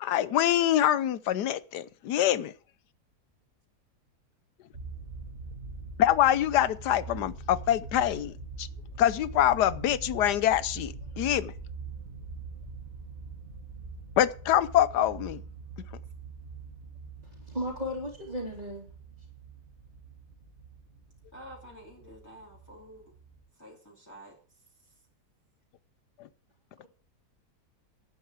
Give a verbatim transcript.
Like, we ain't hurting for nothing. You hear me? That's why you got to type from a, a fake page. Because you probably a bitch who ain't got shit. You hear me? But come fuck over me. Marco, what you gonna do? Oh, I'm finna eat this damn food. Take some shots.